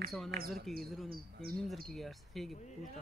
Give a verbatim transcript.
سو نظر کېږي زرونه یو نیم زر کېږي ارڅخېږي پورته